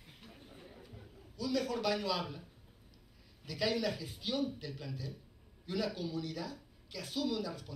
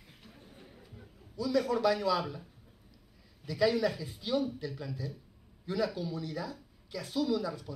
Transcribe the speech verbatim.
Un mejor baño habla de que hay una gestión del plantel y una comunidad que asume una responsabilidad.